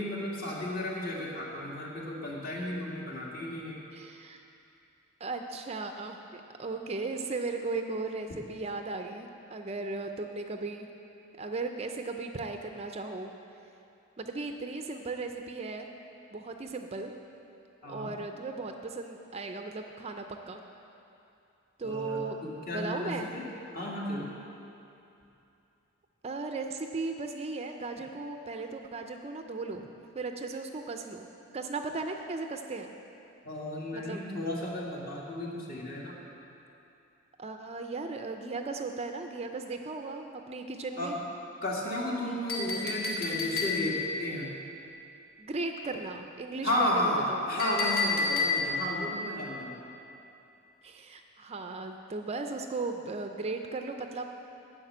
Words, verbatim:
मतलब शादी वगैरह में जगह खाता हूँ, घर पे तो बनता ही नहीं, मम्मी बनाती ही नहीं है। अच्छा, ओके, इससे मेरे को एक और रेसिपी याद आ गई। अगर तुमने कभी, अगर ऐसे कभी ट्राई करना चाहो, मतलब ये इतनी सिंपल रेसिपी है, बहुत ही सिंपल, और हाँ। तुम्हें बहुत पसंद आएगा, मतलब खाना पक्का। तो और तो क्या है बताऊँ मैं? रेसिपी? हाँ हाँ जरूर। रेसिपी बस यही है, गाजर को पहले तो गाजर को ना धो लो, फिर अच्छे से उसको कस लो। कसना पता है ना कैसे कसते हैं? और नहीं, मतलब थोड़ा सा अगर बता दोगे तो सही रहेगा। अ, यार, अ, घिया कस होता है ना, घिया कस देखा होगा अपने किचन आ, में। कसना को तो हम लोग क्या है कि जैसे रेतते हैं। ग्रेट करना, इंग्लिश हाँ में अगर मैं हाँ बताऊँ तो। हाँ, वही समझ गया समझ गया, हाँ वो तो मैं जानता हूँ। हाँ, तो बस उसको ग्रेट कर लो, पतला